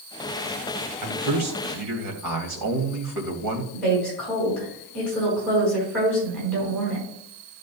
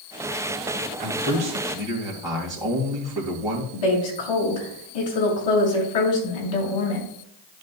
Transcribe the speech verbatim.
At first, Peter had eyes only for the one. Babe's cold. Its little clothes are frozen and don't warm it.